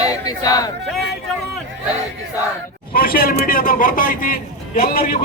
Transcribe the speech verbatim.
social ಮೀಡಿಯಾದಲ್ಲಿ ಬರ್ತಾ ಐತಿ ಎಲ್ಲರಿಗೂ